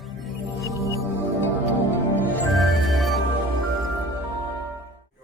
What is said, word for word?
(no speech)